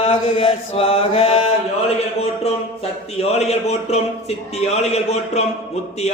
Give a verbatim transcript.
स्वाहा योलिகள் போற்றும் சக்தி யோலிகள் போற்றும் சித்தி யோலிகள் போற்றும் முத்தி